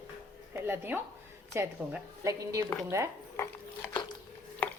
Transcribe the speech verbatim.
எல்லாத்தையும் சேர்த்துக்கோங்க. இல்லை கிண்டி விட்டுக்கோங்க.